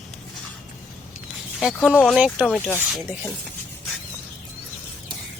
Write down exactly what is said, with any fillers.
এখনো অনেক টমেটো আছে দেখেন।